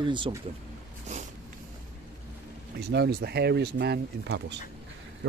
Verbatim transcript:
doing something. He's known as the hairiest man in Paphos.